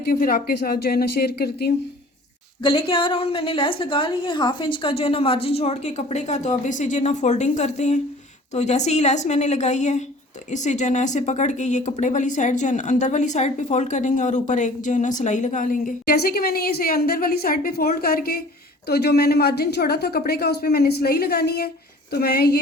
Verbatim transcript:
फिर आपके साथ जो है ना शेयर करती हूँ। गले के अराउंड मैंने लेस लगा ली है, हाफ इंच का जो है ना मार्जिन छोड़ के कपड़े का। तो अब इसे जो है ना फोल्डिंग करते हैं। तो जैसे ही लेस मैंने लगाई है तो इसे जो है ना ऐसे पकड़ के ये कपड़े वाली साइड जो है ना अंदर वाली साइड पे फोल्ड करेंगे और ऊपर एक जो है ना सिलाई लगा लेंगे। जैसे कि मैंने इसे अंदर वाली साइड पे फोल्ड करके तो जो मैंने मार्जिन छोड़ा था कपड़े का उस पर मैंने सिलाई लगानी है। तो मैं ये